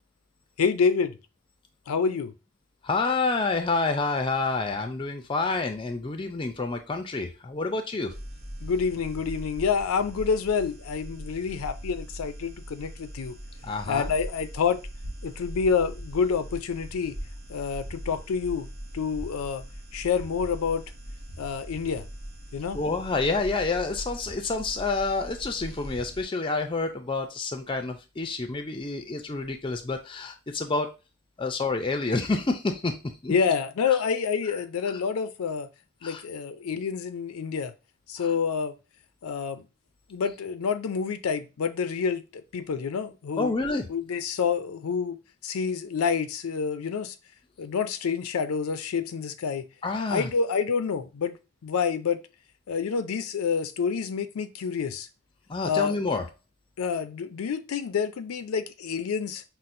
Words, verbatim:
Hey David, how are you? Hi, hi, hi, hi. I'm doing fine and good evening from my country. What about you? Good evening, good evening. Yeah, I'm good as well. I'm really happy and excited to connect with you. Uh And huh. I, I thought it will be a good opportunity uh, to talk to you to uh, share more about uh, India, you know? Wow, yeah, yeah, yeah. It sounds it sounds uh, interesting for me. Especially, I heard about some kind of issue. Maybe i- it's ridiculous, but it's about uh, sorry, alien. Yeah, no, no, I, I, uh, there are a lot of uh, like uh, aliens in India. So, uh, uh, but not the movie type, but the real t- people, you know, Oh, who, really? who they saw, who sees lights, uh, you know, s- not strange shadows or shapes in the sky. I Ah, do, I don't know, but why? But uh, you know, these uh, stories make me curious. ah. Tell Uh, me more. uh, do, do you think there could be like aliens?